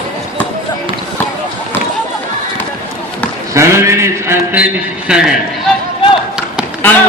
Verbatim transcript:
Seven minutes and thirty-six seconds.